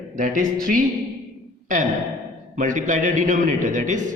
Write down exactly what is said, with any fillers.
that is three m, multiply the denominator, that is